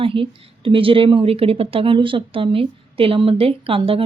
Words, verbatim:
नाही. तुम्ही जिरे मोहरी कढीपत्ता घालू शकता. मी तेलामध्ये कांदा घाल